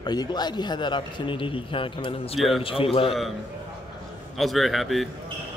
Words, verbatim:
Are you glad you had that opportunity to kind of come in and spray, yeah, get your feet I was, wet? Um, I was very happy.